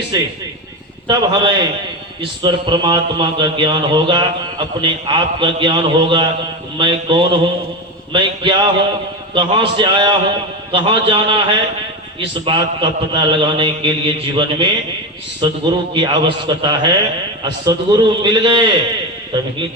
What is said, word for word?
से, तब हमें ईश्वर परमात्मा का ज्ञान होगा, अपने आप का ज्ञान होगा। मैं कौन हूँ, मैं क्या हूँ, कहाँ से आया हूँ, कहाँ जाना है, इस बात का पता लगाने के लिए जीवन में सद्गुरु की आवश्यकता है। और सद्गुरु मिल गए तभी